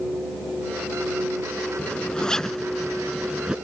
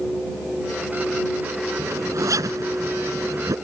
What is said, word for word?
(no speech)